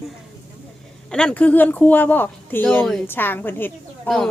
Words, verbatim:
อันนั้นคือเฮือนครัวบ่ที่ช่างเพิ่นเฮ็ด